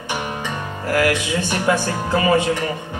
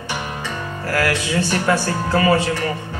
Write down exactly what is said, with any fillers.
Euh, je ne sais pas comment je montre.